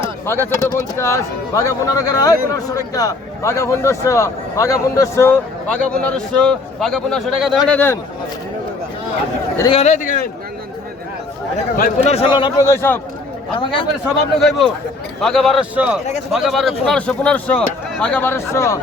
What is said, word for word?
বাঘা চোদ্দ পঞ্চাশ, বাঘা পনেরো গ্রাম পনেরোশো টাকা, বাঘা পনেরোশো, বাঘা পনেরোশো, বাঘা পনেরোশো, বাঘা পনেরোশো টাকা ধরে দেন। এদিকে এদিকে ভাই পনেরোশো লোন আপনার সব আপনাকে একবারে সব আপনাকে গাইবো। বাঘা বারোশো, বাঘা বারো পনেরোশো পনেরোশো, বাঘা বারোশো,